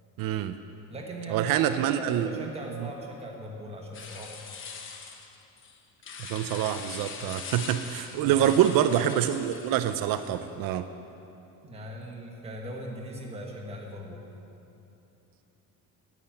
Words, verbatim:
امم. هو الحقيقة أنا أتمنى بشجع ال... بشجع لا بشجع ليفربول عشان صلاح. عشان صلاح بالظبط آه. وليفربول برضه أحب أشوف ليفربول عشان صلاح طبعا اه. يعني كدوري انجليزي بشجع ليفربول.